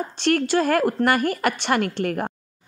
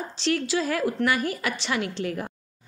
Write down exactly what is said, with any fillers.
चीक जो है उतना ही अच्छा निकलेगा।